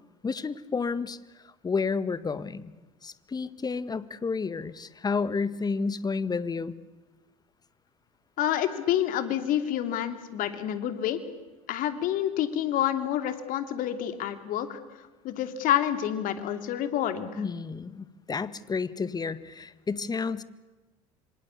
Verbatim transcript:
which informs where we're going. Speaking of careers, how are things going with you? Uh, it's been a busy few months, but in a good way. I have been taking on more responsibility at work, which is challenging but also rewarding. Hmm, that's great to hear. It sounds